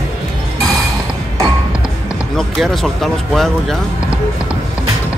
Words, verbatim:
No quiere soltar los juegos ya.